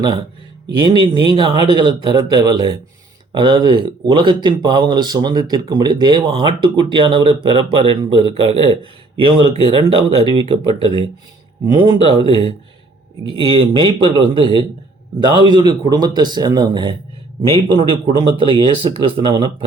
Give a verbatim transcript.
ஆனால் இனி நீங்கள் ஆடுகளை தர தேவையில்ல. அதாவது உலகத்தின் பாவங்களை சுமந்து தீர்க்கும்படி தேவ ஆட்டுக்குட்டியானவரை பிறப்பார் என்பதற்காக இவங்களுக்கு ரெண்டாவது அறிவிக்கப்பட்டது. மூன்றாவது, மேய்ப்பர்கள் வந்து தாவீதுடைய குடும்பத்தை சேர்ந்தவங்க. மேய்ப்பனுடைய குடும்பத்தில் இயேசு கிறிஸ்துவனை